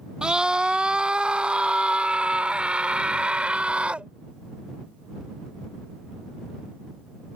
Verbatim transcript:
(no speech)